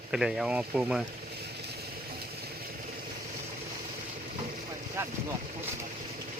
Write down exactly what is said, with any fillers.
ไปเลยเอามาปูมือ